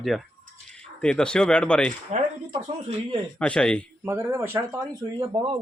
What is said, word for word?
ਜੀ ਤੇ ਦੱਸਿਓ ਵੈੜ ਬਾਰੇ। ਵੈੜ ਵੀ ਜੀ ਪਰਸੋਂ ਸੂਈ ਜੇ। ਅੱਛਾ ਜੀ। ਮਗਰ ਇਹਦੇ ਵਛਾ ਤਾਂ ਨਹੀਂ ਸੂਈ ਹੈ ਬੜਾ